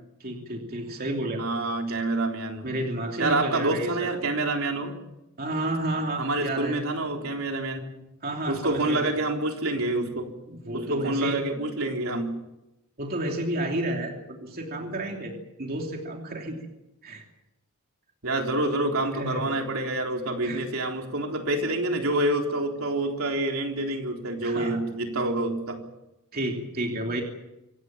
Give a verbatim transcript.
ठीक, ठीक, ठीक, सही बोले आप। हाँ, कैमरामैन। मेरे दिमाग से यार निकल आपका जा रहा है दोस्त ये था ना यार सब। कैमरामैन वो, हाँ, हाँ, हाँ, हाँ, हमारे याद स्कूल है। में था ना वो कैमरामैन। हाँ, हाँ, उसको समझ फोन गया। लगा के हम पूछ लेंगे उसको, वो तो उसको फोन वैसे लगा के पूछ लेंगे हम। वो तो वैसे भी आ ही रहा है, बट उससे काम कराएंगे, दोस्त से काम कराएंगे। यार जरूर जरूर काम तो करवाना ही पड़ेगा यार, उसका बिजनेस है, हम उसको मतलब पैसे देंगे ना जो है उसका उसका वो उसका ये रेंट दे देंगे उसका जो है हाँ, जितना होगा उसका। ठीक, ठीक है, वही